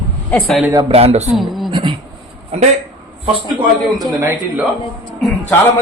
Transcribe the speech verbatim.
Shailaja brand వస్తుంది. అంటే first quality ఉంటుంది నైటీల్లో. చాలా